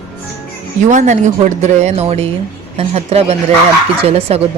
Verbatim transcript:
ಯುವ ನನಗೆ ಹೊಡೆದ್ರೆ ನೋಡಿ ನನ್ನ ಹತ್ರ ಬಂದರೆ ಅದಕ್ಕೆ ಜಲಸ್ ಆಗೋದು